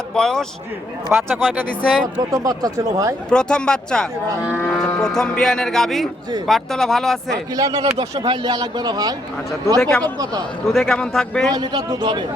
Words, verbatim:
বয়স, বাচ্চা কয়টা দিছে? প্রথম বাচ্চা ছিল ভাই। প্রথম বাচ্চা, আচ্ছা প্রথম বিয়ানের গাবি, বাটতলা ভালো আছে? কিলারটা দশ ভাই লিয়া লাগবে না ভাই। আচ্ছা দুধে কেমন, দুধে কেমন থাকবে? নয় লিটার দুধ হবে।